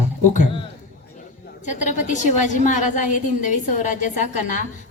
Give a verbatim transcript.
छत्रपती शिवाजी महाराज आहेत हिंदवी स्वराज्याचा कणा,